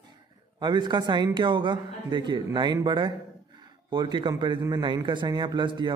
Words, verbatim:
अब इसका साइन क्या होगा, देखिए नाइन बड़ा है, फोर के कंपैरिजन में नाइन का साइन यहाँ प्लस दिया